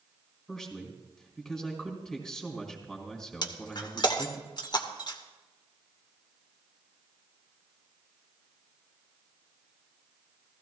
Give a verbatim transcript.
Firstly, because I couldn't take so much upon myself when I have respected